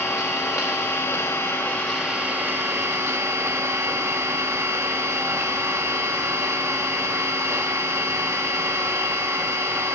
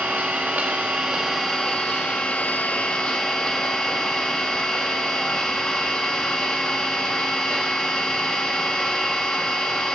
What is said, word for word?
(no speech)